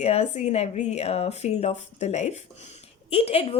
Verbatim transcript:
uh, see in every uh, field of the life. Eat at